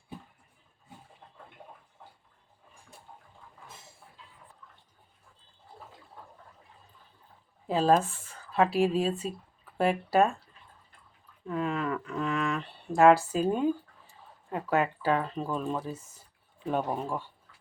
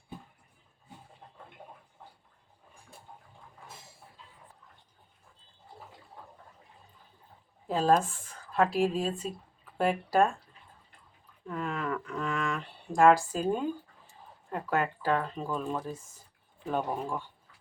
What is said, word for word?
এলাচ ফাটিয়ে দিয়েছি কয়েকটা, দারচিনি আর কয়েকটা গোলমরিচ, লবঙ্গ।